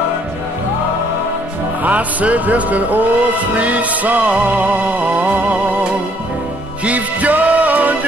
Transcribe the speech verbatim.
I say just an old sweet song keeps Georgia